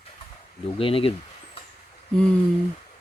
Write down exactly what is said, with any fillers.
Dugay na gyud. Hmm.